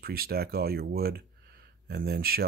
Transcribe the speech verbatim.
pre-stack all your wood, and then shell